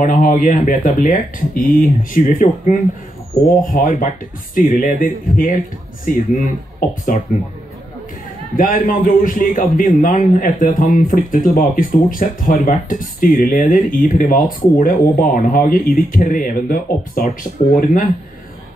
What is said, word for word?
Barnehage ble etablert i tjue fjorten og har vært styreleder helt siden oppstarten. Det er med andre ord slik at vinneren, etter at han flyttet tilbake stort sett, har vært styreleder i privat skole og barnehage i de krevende oppstartsårene,